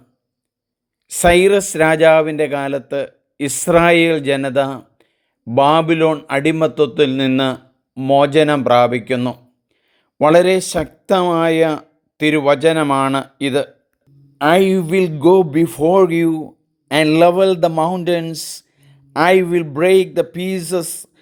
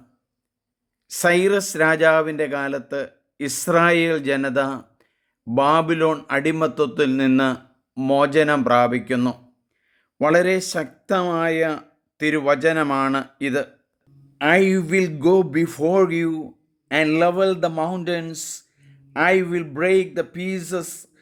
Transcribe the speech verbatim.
Cyrus രാജാവിൻ്റെ കാലത്ത് Israel ജനത Babylon അടിമത്വത്തിൽ നിന്ന് മോചനം പ്രാപിക്കുന്നു. വളരെ ശക്തമായ തിരുവചനമാണ് ഇത്. I will go before you and level the mountains. I will break the pieces